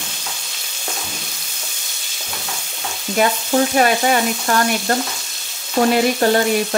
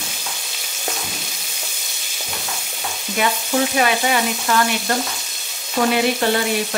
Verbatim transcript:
gas फुल ठेवायचा आहे आणि छान एकदम सोनेरी कलर येईपर्यंत